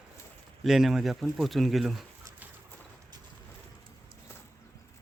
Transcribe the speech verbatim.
लेण्यामध्ये आपण पोचून गेलो.